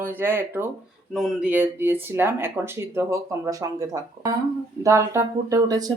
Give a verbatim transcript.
অনুযায়ী একটু নুন দিয়ে দিয়েছিলাম। এখন সিদ্ধ হোক, তোমরা সঙ্গে থাকো। ডালটা ফুটে উঠেছে